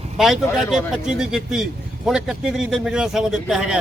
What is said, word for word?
ਬਾਈ ਤੋਂ ਕਹਿ ਕੇ ਪੱਚੀ ਦੀ ਕੀਤੀ, ਹੁਣ ਇਕੱਤੀ ਤਰੀਕ ਦੇ ਮੀਟਿੰਗ ਦਾ ਸਮਾਂ ਦਿੱਤਾ ਹੈਗਾ।